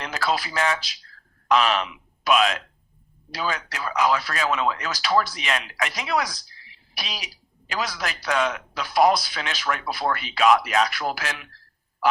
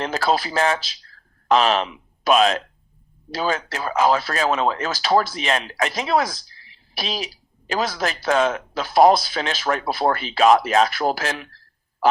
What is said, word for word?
in the Kofi match. Um, but they were, they were, oh, I forget when it was. It was towards the end. I think it was, he, it was like the, the false finish right before he got the actual pin.